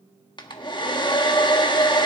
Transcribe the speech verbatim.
(no speech)